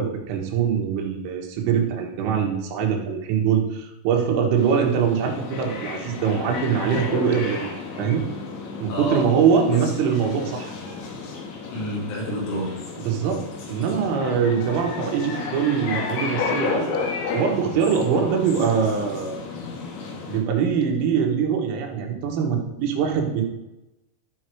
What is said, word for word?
بالكلزون والسدير بتاع الجماعة الصعايدة الفلاحين دول واقف في الأرض، اللي هو أنت لو مش عارف محمود عبد العزيز ده ومعدي من عليها تقول له إيه يا ابني؟ فاهم؟ من كتر ما اه هو ممثل الموضوع صح. امم ده قاتل الدور. بالظبط، إنما الجماعة بتوع ايجيبت دول المفروض يمثلوا. وبرضه اختيار الأدوار ده بيبقى بيبقى ليه ليه ليه رؤية، يعني يعني أنت مثلا ما تجيبليش واحد